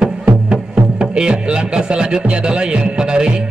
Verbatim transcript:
Iya, langkah selanjutnya adalah yang menari